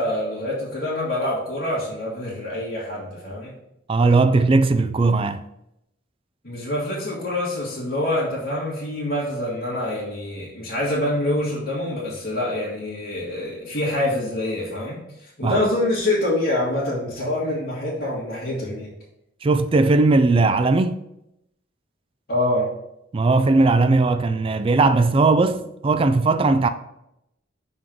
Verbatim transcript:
لغايه كده انا بلعب كوره عشان ابهر اي حد، فاهم؟ اه، اللي هو بتفليكس بالكورة يعني. مش بفلكس الكوره بس بس اللي هو انت فاهم في مغزى ان انا يعني مش عايز ابان روش قدامهم، بس لا يعني في حافز ليا، فاهم؟ وده اه، اظن شيء طبيعي عامه سواء من ناحيتنا او من ناحيتهم يعني. شفت فيلم العالمي؟ اه. ما هو فيلم العالمي، هو كان بيلعب، بس هو بص، هو كان في فترة